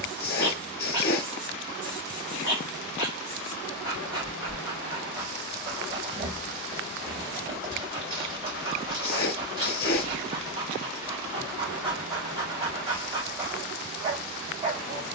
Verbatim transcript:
(no speech)